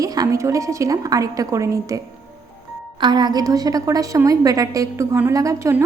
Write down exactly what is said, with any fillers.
আমি চলে এসেছিলাম আরেকটা করে নিতে। আর আগে ধোসাটা করার সময় ব্যাটারটা একটু ঘন লাগার জন্য